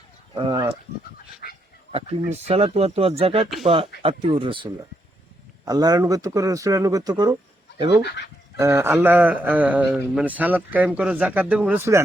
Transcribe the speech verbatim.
আকিমিস সালাত ওয়া আতুজ যাকাত ওয়া আতিউর রাসূল, আল্লাহর আনুগত্য করো, রাসূলের আনুগত্য করো এবং আল্লাহ মানে সালাত কায়েম করো, যাকাত দেবো, রাসূলের